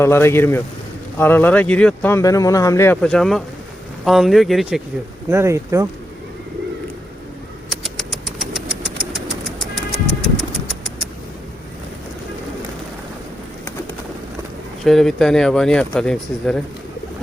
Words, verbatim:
Aralara girmiyor. Aralara giriyor, tam benim ona hamle yapacağımı anlıyor, geri çekiliyor. Nereye gitti o? Şöyle bir tane yabani yakalayayım sizlere.